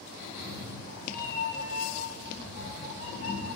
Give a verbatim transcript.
(no speech)